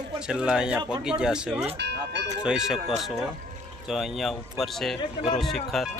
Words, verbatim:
છેલ્લા અહીંયા પગી ગયા છે જોઈ શકો છો. તો અહીંયા ઉપર છે ગુરુ શિખર.